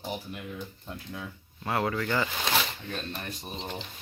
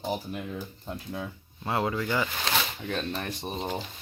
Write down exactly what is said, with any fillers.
alternator, tensioner. Wow, what do we got? I got a nice little